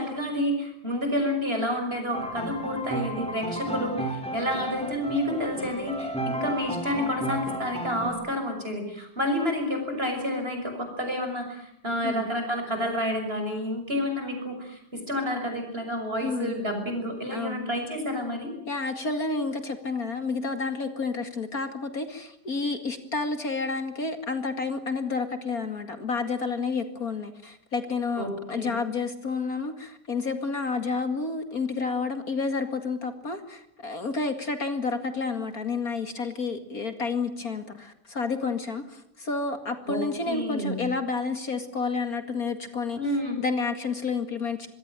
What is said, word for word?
చక్కగానే ముందుకెళ్ళుంటే ఎలా ఉండేదో, ఒక కథ పూర్తయ్యేది. ప్రేక్షకులు ఎలా ఆదరించారో మీకు తెలిసేది. ఇంకా మీ ఇష్టాన్ని కొనసాగిస్తానికి ఆస్కారం వచ్చేది. మళ్ళీ మరి ఇంకెప్పుడు ట్రై చేయలేదా? ఇంకా కొత్తగా ఏమన్నా ఆహ్, రకరకాల కథలు రాయడం గానీ, ఇంకేమన్నా మీకు ఇష్టమన్నారు కదా! ఇట్లాగా వాయిస్ హ్మ్. డబ్బింగ్ ఇలా ఏమైనా అవును. ట్రై చేశారా మరి? యాహ్! యాక్చువల్‌గా నేను ఇంకా చెప్పాను గదా! మిగతా దాంట్లో ఎక్కువ ఇంట్రెస్ట్ ఉంది. కాకపోతే ఈ ఇష్టాలు చేయడానికే అంత టైం అనేది దొరకట్లేదనమాట. బాధ్యతలనేవి ఎక్కువున్నాయి. లైక్ నేను ఓకే. జాబ్ జేస్తూ ఉన్నాను. ఎంతసేపున్నా ఆ జాబు, ఇంటికి రావడం ఇవే సరిపోతుంది తప్ప ఆహ్, ఇంకా ఎక్స్‌ట్రా టైం దొరకట్లే అనమాట. నేను నా ఇష్టాలకి ఎ టైం ఇచ్చేంత. సో, అది కొంచెం. సో, అప్పటి నుంచి ఓకే. నేను కొంచెం ఎలా బ్యాలెన్స్ చేసుకోవాలి అన్నట్టు నేర్చుకొని, హ్మ్. దాన్ని యాక్షన్స్‌లో ఇంప్లిమెంట్